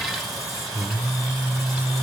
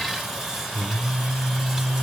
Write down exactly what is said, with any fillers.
(no speech)